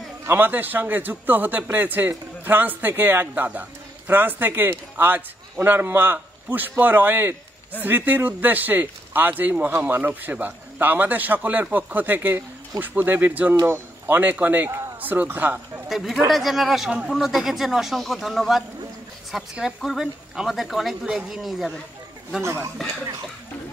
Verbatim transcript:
আমাদের সঙ্গে যুক্ত হতে পেরেছে ফ্রান্স থেকে এক দাদা। ফ্রান্স থেকে আজ ওনার মা পুষ্প রয়ের স্মৃতির উদ্দেশ্যে আজ এই মহামানব সেবা। তা আমাদের সকলের পক্ষ থেকে পুষ্পদেবীর জন্য অনেক অনেক শ্রদ্ধা। ভিডিওটা যারা সম্পূর্ণ দেখেছেন অসংখ্য ধন্যবাদ। সাবস্ক্রাইব করবেন, আমাদেরকে অনেক দূর এগিয়ে নিয়ে যাবেন। ধন্যবাদ।